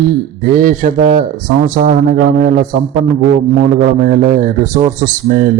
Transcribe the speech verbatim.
ಈ ದೇಶದ ಸಂಸಾಧನೆಗಳ ಮೇಲೆ, ಸಂಪನ್ಮೂಲಗಳ ಮೇಲೆ, ರಿಸೋರ್ಸಸ್ ಮೇಲೆ